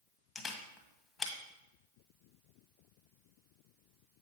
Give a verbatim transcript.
(no speech)